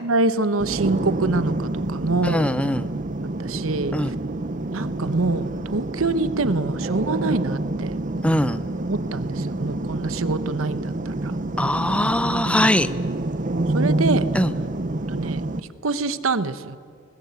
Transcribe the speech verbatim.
実際その深刻なのかとかうんもあったし、うん。なんかもう東京にいてもしょうがないなってうん。思ったんですよ。もうこんな仕事ないんだったら。ああ、はい。それで、えっうん。とね、引っ越ししたんですよ。